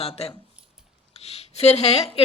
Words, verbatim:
साथ है। फिर है